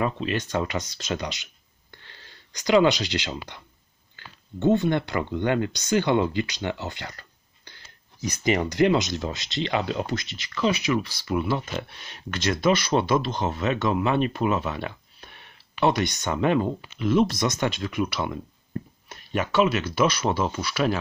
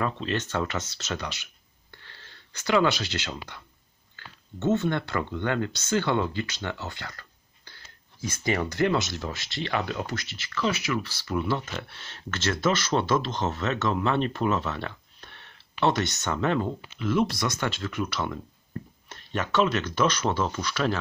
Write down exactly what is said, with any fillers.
roku jest cały czas w sprzedaży. Strona sześćdziesiąta. Główne problemy psychologiczne ofiar. Istnieją dwie możliwości, aby opuścić Kościół lub wspólnotę, gdzie doszło do duchowego manipulowania. Odejść samemu lub zostać wykluczonym. Jakkolwiek doszło do opuszczenia